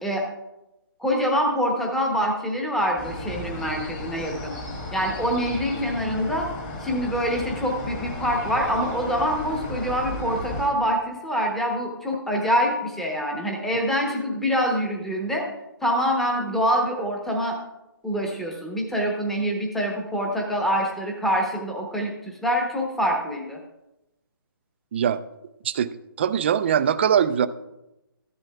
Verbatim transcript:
Eee, kocaman portakal bahçeleri vardı şehrin merkezine yakın. Yani o nehrin kenarında şimdi böyle işte çok büyük bir park var ama o zaman koskocaman bir portakal bahçesi vardı ya, bu çok acayip bir şey yani. Hani evden çıkıp biraz yürüdüğünde tamamen doğal bir ortama ulaşıyorsun. Bir tarafı nehir, bir tarafı portakal ağaçları, karşında okaliptüsler, çok farklıydı. Ya işte tabii canım, yani ne kadar güzel.